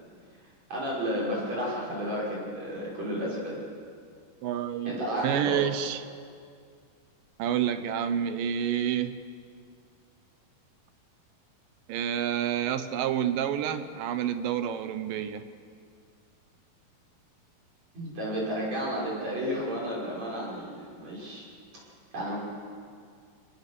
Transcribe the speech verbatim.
انا اللي بخترعها، خلي بالك إن كل الاسئله دي انت عارف خلاص. ماشي، هقول لك يا عم ايه. آه، يا اسطى اول دولة عملت دورة اولمبية. انت بترجعنا للتاريخ وانا بامانه يعني مش يعني